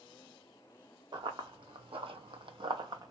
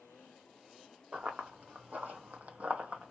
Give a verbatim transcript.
(no speech)